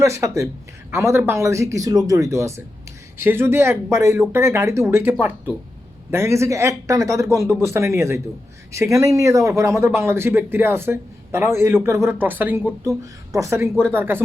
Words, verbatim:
লোকটার সাথে আমাদের বাংলাদেশি কিছু লোক জড়িত আছে। সে যদি একবার এই লোকটাকে গাড়িতে উঠাইতে পারতো, দেখা গেছে কি এক টানে তাদের গন্তব্যস্থানে নিয়ে যাইত। সেখানেই নিয়ে যাওয়ার পর আমাদের বাংলাদেশি ব্যক্তিরা আছে, তারাও এই লোকটার উপরে টর্চারিং করতো, টর্চারিং করে তার কাছে